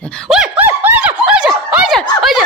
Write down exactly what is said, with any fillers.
ওই ওই ওই যা ওই যা ওই যা